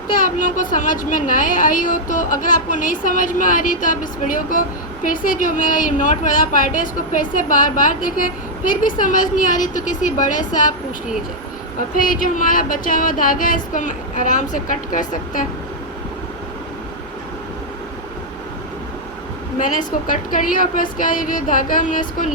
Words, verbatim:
तो आप लोगों को समझ में ना आई हो तो अगर आपको नहीं समझ में आ रही तो आप इस वीडियो को फिर से, जो मेरा ये नोट वाला पार्ट है, इसको फिर से बार बार देखें। फिर भी समझ नहीं आ रही तो किसी बड़े से आप पूछ लीजिए। और फिर जो हमारा बचा हुआ धागा है इसको हम आराम से कट कर सकते हैं। मैंने इसको कट कर लिया और फिर इसके बाद जो धागा हमने इसको